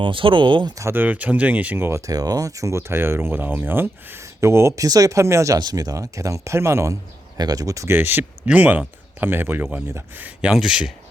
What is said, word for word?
어, 서로 다들 전쟁이신 것 같아요. 중고 타이어 이런 거 나오면. 요거 비싸게 판매하지 않습니다. 개당 팔만 원 해가지고 두 개에 십육만 원 판매해 보려고 합니다. 양주시